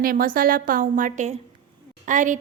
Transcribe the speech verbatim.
અને મસાલા પાઉં માટે આ રીતે